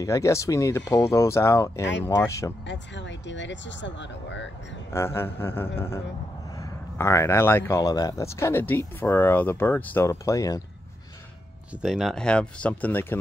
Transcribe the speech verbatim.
I guess we need to pull those out and I've wash done, them. That's how I do it. It's just a lot of work. Uh-huh, uh-huh, mm-hmm. uh-huh. All right, I like all of that. That's kind of deep for uh, the birds, though, to play in. Do they not have something they can